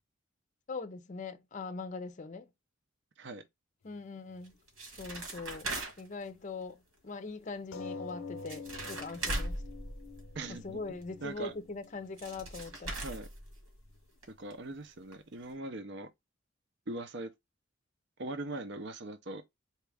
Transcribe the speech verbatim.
そうですね。あ、漫画ですよね。はい。うんうんうん。そうそう。意外と、まあいい感じに終わってて、ちょっと安心しました。すごい絶なんか、望的な感じかなと思って。はい。なんかあれですよね。今までの噂、終わる前の噂だと、